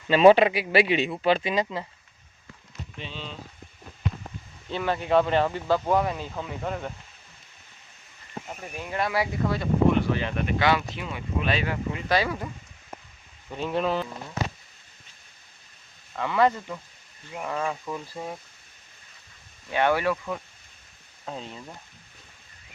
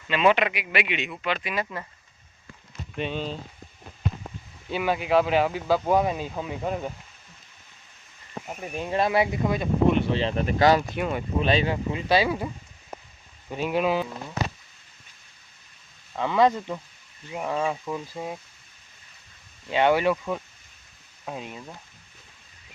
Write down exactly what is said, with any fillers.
ને મોટર કંઈક બગડી ઉપડતી નથી ને તે એમાં કંઈક આપણે હબીબ બાપુ આવે ને એ હમી કરે છે. આપણે રીંગણામાં એક ખબર છે ફૂલ જોયા હતા તે કામ થયું હોય ફૂલ આવ્યા ફૂલ તો આવ્યું હતું રીંગણું આમાં જ હતું આ ફૂલ છે એ આવેલો ફૂલ હરી